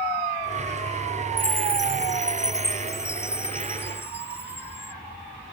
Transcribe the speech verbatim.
(no speech)